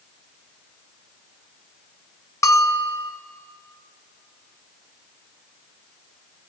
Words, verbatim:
(no speech)